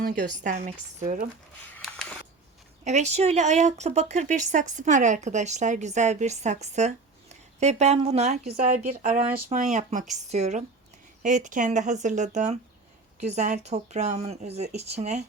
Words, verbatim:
Onu göstermek istiyorum. Evet, şöyle ayaklı bakır bir saksı var arkadaşlar. Güzel bir saksı. Ve ben buna güzel bir aranjman yapmak istiyorum. Evet, kendi hazırladığım güzel toprağımın içine